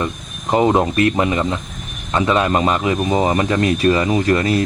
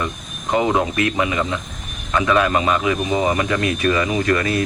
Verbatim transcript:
เข้าดองปีบมันนะครับนะอันตรายมากๆเลยผมบอกว่ามันจะมีเชื้อนู่เชื้อนี่